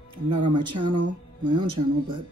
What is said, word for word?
I'm not on my channel, my own channel, but